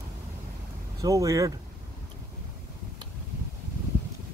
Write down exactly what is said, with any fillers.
So weird.